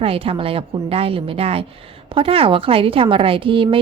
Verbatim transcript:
ใครทำอะไรกับคุณได้หรือไม่ได้เพราะถ้าหากว่าใครที่ทำอะไรที่ไม่